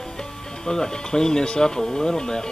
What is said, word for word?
I suppose I could clean this up a little bit.